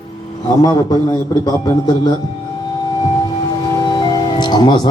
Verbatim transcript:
அம்மாவை போய் நான் எப்படி பார்ப்பேன்னு தெரியல. அம்மா